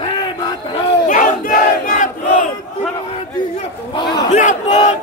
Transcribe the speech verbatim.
Vande Mataram!